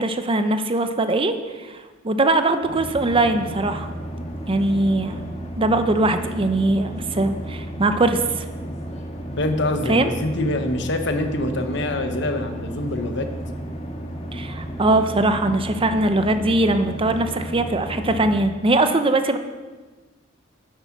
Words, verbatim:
اشوف انا نفسي واصله لايه. وده بقى باخده كورس اونلاين بصراحه، يعني ده باخده لوحدي يعني، بس مع كورس. فهمت قصدك، بس فاهم. انت مش شايفه ان انت مهتميه زياده عن اللزوم باللغات؟ اه بصراحه انا شايفه ان اللغات دي لما بتطور نفسك فيها بتبقى في حته تانية، ان هي اصلا دلوقتي